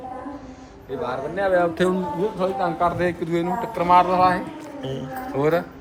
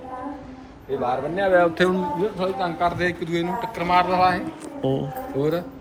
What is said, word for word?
ਇਹ ਬਾਹਰ ਬੰਨਿਆ ਹੋਇਆ ਉੱਥੇ ਹੁਣ ਥੋੜੀ ਤੰਗ ਕਰਦੇ ਇੱਕ ਦੂਏ ਨੂੰ ਟੱਕਰ ਮਾਰ ਰਹਾ ਹੈ ਹੋਰ